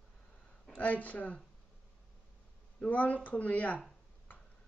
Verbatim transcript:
Right, sir. You want to come here?